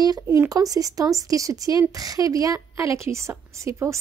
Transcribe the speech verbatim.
Une consistance qui se tient très bien à la cuisson. C'est pour